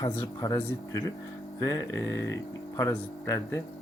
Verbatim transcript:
parazit türü ve e, parazitlerde